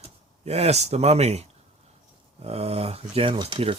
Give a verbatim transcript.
Yes, The Mummy. Uh, again with Peter